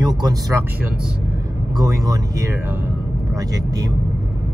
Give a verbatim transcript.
new constructions going on here, uh, project team.